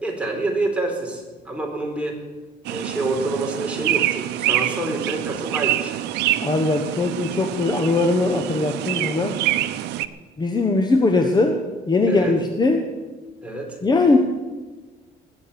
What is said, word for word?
Yeterli ya da yetersiz. Ama bunun bir şey ortalamasının şeyi yok. Çünkü sanatsal yetenek takım ayrı. Abi çok çok anılarımı hatırlattın bana. Bizim müzik hocası yeni evet. gelmişti. Evet. Yani